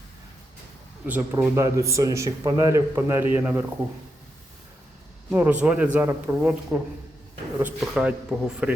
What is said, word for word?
Вже провода йдуть з сонячних панелів, панелі є наверху. Ну, розводять зараз проводку, розпихають по гофрі.